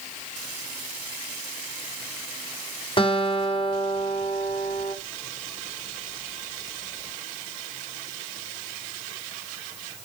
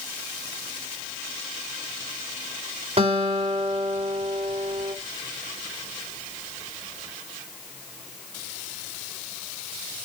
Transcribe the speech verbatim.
(no speech)